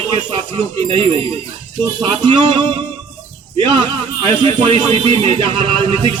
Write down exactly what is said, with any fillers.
के साथियों की नहीं होगी। तो साथियों, यह ऐसी परिस्थिति में जहां राजनीतिक